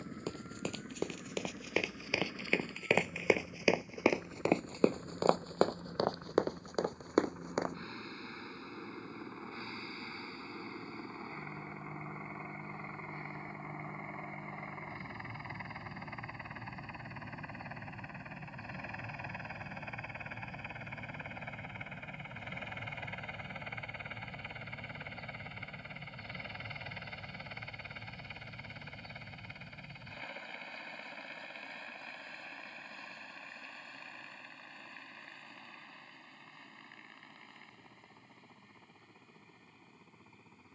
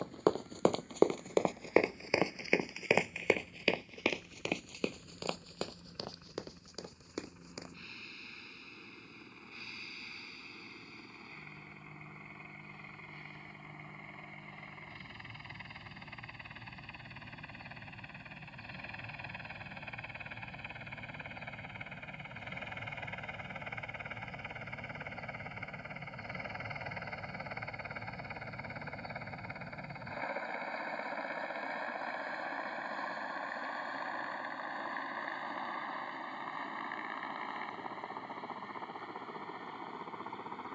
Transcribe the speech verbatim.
(no speech)